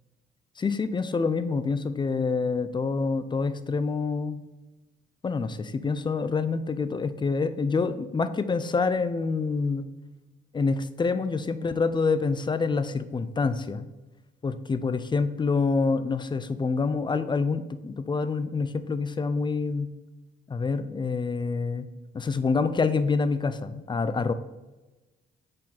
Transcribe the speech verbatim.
Sí, sí, pienso lo mismo. Pienso que todo, todo extremo, bueno, no sé si pienso realmente que to- es que eh, yo, más que pensar en, en extremos, yo siempre trato de pensar en las circunstancias. Porque, por ejemplo, no sé, supongamos, al- algún, te, te puedo dar un, un ejemplo que sea muy, a ver, eh, no sé, supongamos que alguien viene a mi casa a, a robar.